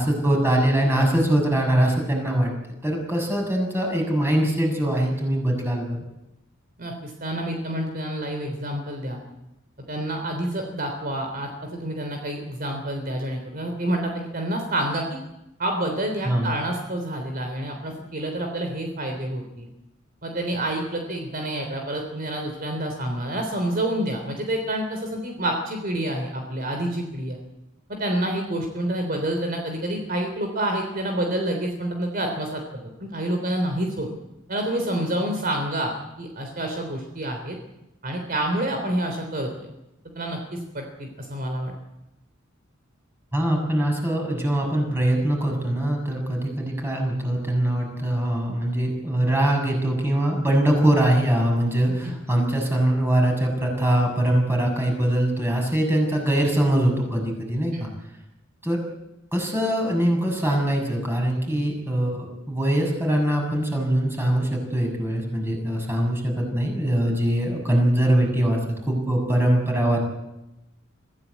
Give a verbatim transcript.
असंच होत आलेलं आहे आणि असंच होत राहणार असं त्यांना वाटतं. तर कसं त्यांचा एक माइंडसेट जो आहे तुम्ही बदलाल बरं? नक्कीच. त्यांना मी तर म्हणते त्यांना लाईव्ह एक्झाम्पल द्या. तर त्यांना आधीचं दाखवा. आताचं तुम्ही त्यांना काही एक्झाम्पल द्या जेणेकरून कारण ते म्हणतात ना, की त्यांना सांगा, की हा बदल या हां. कारणास्तव झालेला आहे आणि आपण असं केलं तर आपल्याला हे फायदे होतील. मग त्यांनी ऐकलं ते एकदा नाही ऐकणार. परत तुम्ही त्यांना दुसऱ्यांदा सांगा. त्यांना समजावून द्या. म्हणजे ते कारण कसं असतं ती मागची पिढी आहे आपल्या आधीची पिढी आहे. मग त्यांना ही गोष्ट म्हणतात ना बदल त्यांना कधी-कधी काही लोकं आहेत, की त्यांना बदल लगेच म्हणतात ना ते आत्मसात करतात. पण काही लोकांना नाहीच होत. त्यांना तुम्ही समजावून सांगा, की अशा-अशा गोष्टी आहेत आणि त्यामुळे आपण हे अशा करतोय. तर त्यांना नक्कीच पटतील असं मला वाटतं. हां, पण असं जेव्हा आपण प्रयत्न करतो ना, तर कधी-कधी काय होतं त्यांना वाटतं हां, म्हणजे राग येतो किंवा बंडखोर आहे हा, म्हणजे आमच्या सणवाराच्या प्रथा, परंपरा काही बदलतोय असाही त्यांचा गैरसमज होतो कधी-कधी नाही का? हं. तर कसं नेमकं सांगायचं? कारण की अ, वयस्करांना आपण समजून सांगू शकतो एक वेळेस म्हणजे अ, सांगू शकत नाही. अ, जे कन्झर्व्हेटिव्ह असतात, खूप परंपरावादी